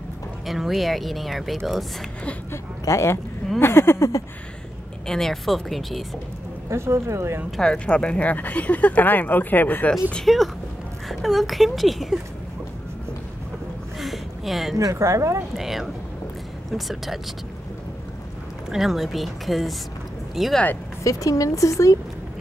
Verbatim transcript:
And we are eating our bagels. Got ya. Mm. And they are full of cream cheese. There's literally an entire tub in here. And I am okay with this. Me too. I love cream cheese. And you gonna cry about it? I am. I'm so touched. And I'm loopy because you got fifteen minutes of sleep?